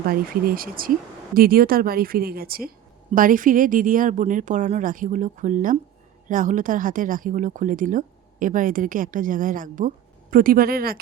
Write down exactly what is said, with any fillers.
বাড়ি ফিরে এসেছি। দিদিও তার বাড়ি ফিরে গেছে। বাড়ি ফিরে দিদি আর বোনের পরানো রাখিগুলো খুললাম। রাহুলও তার হাতের রাখিগুলো খুলে দিল। এবার এদেরকে একটা জায়গায় রাখবো। প্রতিবারের রাখি